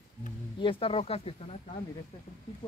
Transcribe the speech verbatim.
Uh-huh. Y estas rocas que están acá, mira, este es un tipo